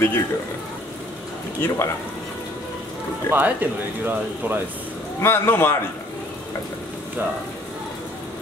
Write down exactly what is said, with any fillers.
できるけどね。いいのかな。まああえてのレギュラートライスまあのもありだ。じゃあ